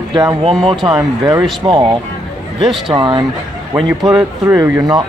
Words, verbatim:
Down one more time, very small. This time, when you put it through, you're not